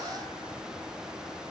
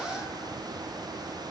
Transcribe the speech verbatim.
(no speech)